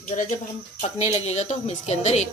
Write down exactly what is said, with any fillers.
जरा जब हम पकने लगेगा तो हम इसके अंदर एक